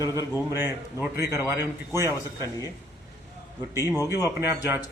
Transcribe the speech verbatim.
इधर उधर घूम रहे हैं, नोटरी करवा रहे हैं, उनकी कोई आवश्यकता नहीं है। जो टीम होगी वो अपने आप जांच